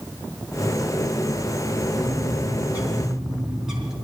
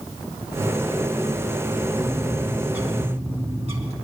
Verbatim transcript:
(no speech)